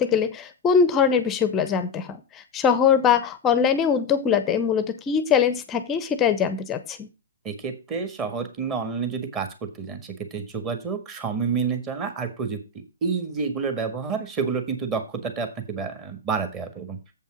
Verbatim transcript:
করতে গেলে কোন ধরনের বিষয়গুলো জানতে হয়? শহর বা অনলাইনে উদ্যোগগুলাতে মূলত কি চ্যালেঞ্জ থাকে সেটাই জানতে চাচ্ছি। এক্ষেত্রে শহর কিংবা অনলাইনে যদি কাজ করতে যান, সেক্ষেত্রে যোগাযোগ, সময় মেনে চলা আর প্রযুক্তি। এই যে এগুলোর ব্যবহার, সেগুলোর কিন্তু দক্ষতাটা আপনাকে ব্যা বাড়াতে হবে এবং